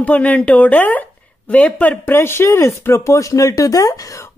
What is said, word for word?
component oda vapor pressure is proportional to the